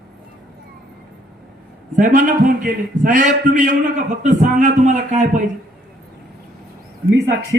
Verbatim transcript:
साहेबांना फोन केले, साहेब तुम्ही येऊ नका, फक्त सांगा तुम्हाला काय पाहिजे, मी साक्षी